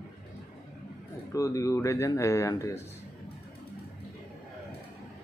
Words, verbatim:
একটু দিকে উঠে দেন, এই আন্টি